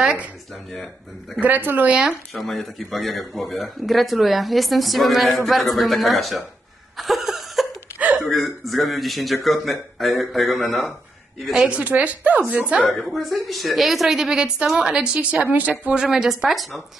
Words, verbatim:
Tak? Jest dla mnie... Taka, gratuluję. Trzeba ma nie takiej bariery w głowie. Gratuluję. Jestem z ciebie mężu bardzo dumna. Karasia, który zrobił dziesięciokrotny Ironmana. I wiecie, a jak się czujesz? Dobrze, super, co? Ja w ogóle zajebiście. Ja jutro idę biegać z tobą, ale dzisiaj chciałabym jeszcze jak położymy idę spać. No.